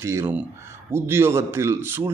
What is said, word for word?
தீரும். உத்தியோகத்தில் சூழ்